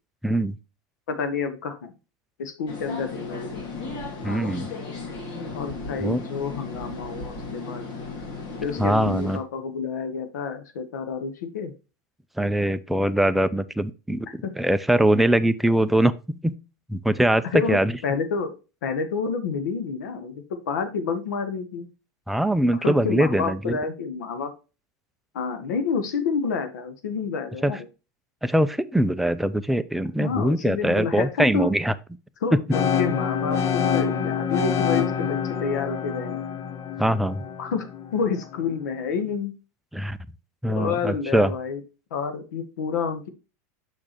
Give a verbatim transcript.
हुँ, पता नहीं अब कहाँ है, स्कूल के अंदर ही था वो। हुँ, और भाई वो जो हंगामा हुआ उसके बाद, फिर उसके बाद हाँ ना। मम्मी-पापा को बुलाया गया था श्वेता और आरुषि के। अरे बहुत ज़्यादा मतलब ऐसा रोने लगी थी वो दोनों मुझे आज अरे तक वो याद है। पहले तो पहले तो वो लोग मिली ही नहीं ना, वो लोग तो बाहर थी, बंक मार रही थी। हाँ, और मतलब फिर अगले माँ दिन बाप को अगले दिन। जाया कि माँ बाप, हाँ नहीं नहीं उसी दिन बुलाया था, उसी दिन बुलाया था अच्छा, यार। अच्छा उसी दिन बुलाया था मुझे, मैं हाँ भूल उसी गया था दिन यार, बुलाया बहुत था टाइम तो। हो गया। तो उसके माँ बाप को तो याद ही नहीं कि भाई उसके बच्चे तैयार होके जाएंगे। हाँ, हाँ। वो स्कूल में है ही नहीं। हाँ, और ले अच्छा। भाई, और ये पूरा उनकी